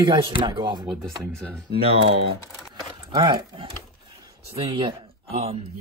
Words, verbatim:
You guys should not go off of what this thing says. No. Alright. So then you get, um...